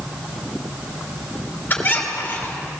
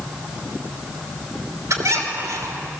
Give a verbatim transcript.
(no speech)